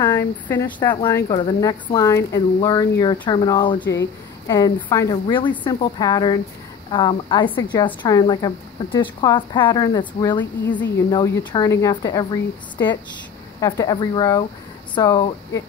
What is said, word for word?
time, finish that line, go to the next line, and learn your terminology and find a really simple pattern. Um, I suggest trying like a, a dishcloth pattern that's really easy. You know you're turning after every stitch, after every row. So it,